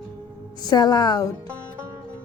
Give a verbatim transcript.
sell out